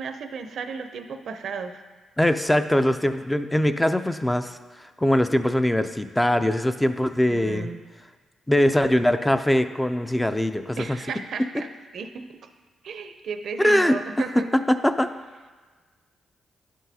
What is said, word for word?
Me hace pensar en los tiempos pasados. Exacto, los tiempos, yo- en mi caso pues más como en los tiempos universitarios, esos tiempos de, Mm. de desayunar café con un cigarrillo, cosas así. Sí, qué pésimo.